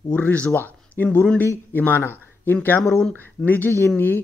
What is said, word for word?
Urrizwa, in Burundi, Imana, in Cameroon, Niji Yinyi